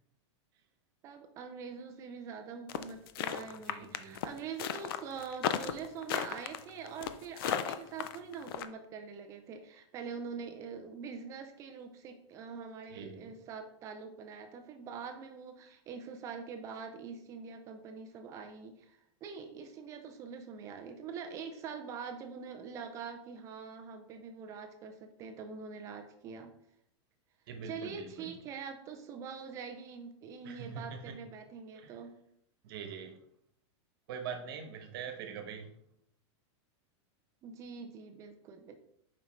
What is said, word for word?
तब अंग्रेज़ों से भी ज़्यादा हुकूमत चलाई उन्होंने। अंग्रेज़ तो स सोलह सौ में आए थे और फिर आने के साथ थोड़ी ना हुकूमत करने लगे थे। पहले उन्होंने अ, बिज़नेस के रूप से अ, हमारे जी। अ, साथ ताल्लुक बनाया था, फिर बाद में वो एक सौ साल के बाद ईस्ट इंडिया कंपनी सब आई। नहीं, ईस्ट इंडिया तो सोलह सौ में आ गई थी, मतलब एक साल बाद जब उन्हें लगा कि हाँ, हम पे भी वो राज कर सकते हैं, तब उन्होंने राज किया। जी, बिल्कुल, चलिए बिल्कुल। ठीक है, अब तो सुबह हो जाएगी, इन इन ये बात करने बैठेंगे तो। जी, जी। कोई बात नहीं, मिलते हैं फिर कभी। जी, जी, बिल्कुल, बिल